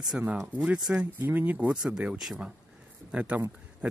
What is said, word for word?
на улице имени Гоце Делчева. На этом